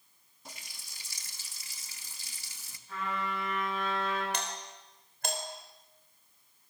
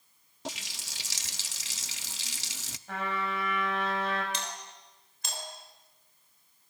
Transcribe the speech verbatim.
(no speech)